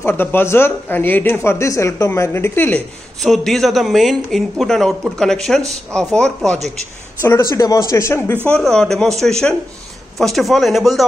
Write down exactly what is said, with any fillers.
for the buzzer and eighteen for this electromagnetic relay. So these are the main input and output connections of our project. So let us see demonstration. Before uh, demonstration, first of all, enable the